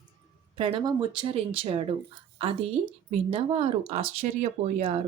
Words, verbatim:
ప్రణవముచ్చరించాడు. అది విన్నవారు ఆశ్చర్యపోయారు.